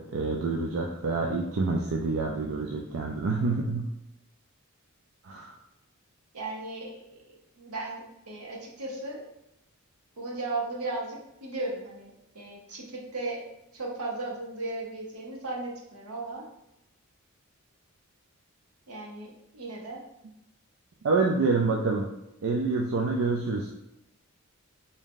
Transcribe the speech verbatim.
e, duyuracak veya ilk kim istediği yerde görecek kendini? Yani ben e, açıkçası bunun cevabını birazcık biliyorum. Hani e, çiftlikte çok fazla adını duyabileceğini zannetmiyorum ama yani yine de Öyle diyelim bakalım. elli yıl sonra görüşürüz.